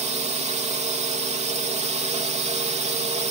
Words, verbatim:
(no speech)